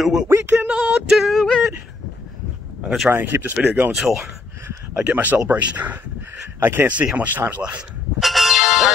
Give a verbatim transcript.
What we can all do it. I'm gonna try and keep this video going until I get my celebration. I can't see how much time's left.